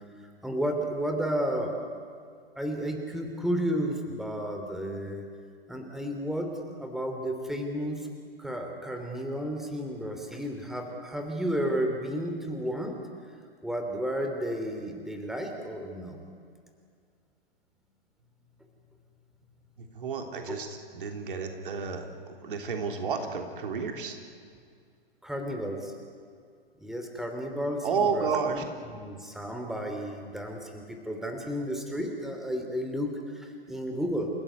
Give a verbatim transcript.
And what what uh, I I cu- curious, but uh, and I what about the famous ca- carnivals in Brazil? Have Have you ever been to one? What were they they like or no? Well, I just didn't get it. The the famous what? Ca- careers? Carnivals. Yes, carnivals in Oh gosh. Brazil. Samba, dancing, people dancing in the street. Uh, I, I look in Google.